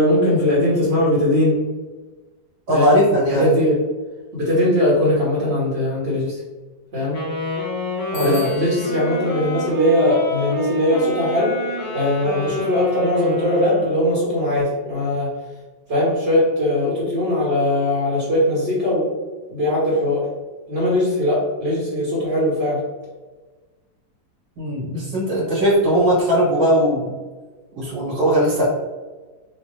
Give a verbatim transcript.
ممكن في القديم تسمعوا البتادين. اه عارفها دي، الحاجات عارفها. دي، البتادين دي ايكونيك عامة عند عند ليجيسي، فاهم؟ آه، ليجيسي عامة من الناس اللي هي من الناس اللي هي صوتها حلو. آه، أنا بشوف أكتر معظم بتوع الراب اللي هم صوتهم عادي، ما فاهم، شوية آه، أوتو تيون على على شوية مزيكا وبيعدي الحوار. إنما ليجيسي لأ، ليجيسي صوته حلو فعلا. مم. بس انت انت شايف ان هم اتخانقوا بقى و... والنقابه كان لسه